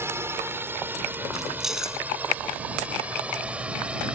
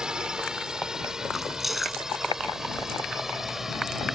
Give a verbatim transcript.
(no speech)